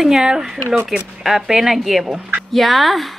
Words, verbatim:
Enseñar lo que apenas llevo. Ya